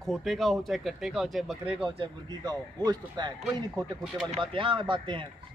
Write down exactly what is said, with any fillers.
खोते का हो चाहे कट्टे का हो चाहे बकरे का हो चाहे मुर्गी का हो, गोश्त होता है, कोई नहीं खोते खोते वाली बातें, यहाँ बातें हैं।